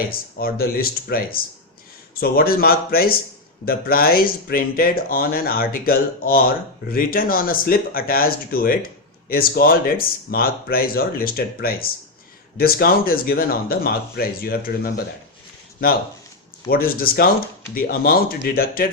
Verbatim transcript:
or the list price. So what is marked price? The price printed on an article or written on a slip attached to it is called its marked price or listed price. Discount is given on the marked price. You have to remember that. Now, what is discount? The amount deducted